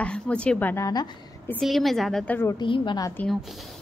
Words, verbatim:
मुझे बनाना, इसलिए मैं ज़्यादातर रोटी ही बनाती हूँ।